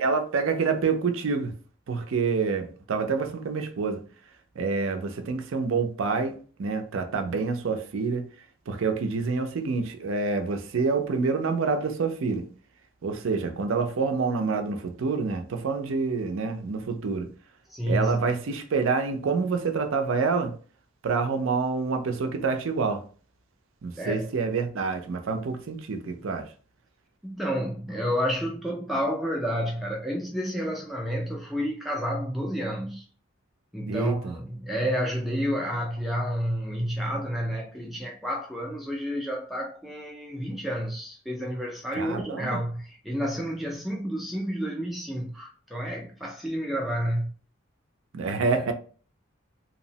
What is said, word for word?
ela pega aquele apego contigo, porque tava até conversando com a minha esposa. É, você tem que ser um bom pai, né? Tratar bem a sua filha, porque é o que dizem é o seguinte: é, você é o primeiro namorado da sua filha. Ou seja, quando ela for arrumar um namorado no futuro, né? Tô falando de, né, no futuro, Sim, ela sim. vai se espelhar em como você tratava ela para arrumar uma pessoa que trate igual. Não sei É, se é verdade, mas faz um pouco de sentido. O que que tu acha? então, eu acho total verdade, cara. Antes desse relacionamento, eu fui casado doze anos. Então, Eita, é, ajudei a criar um enteado, né? Na época ele tinha quatro anos, hoje ele já tá com vinte anos. Fez aniversário hoje, na caramba. real. Ele nasceu no dia cinco de cinco de dois mil e cinco. Então é facílimo de gravar, né? É.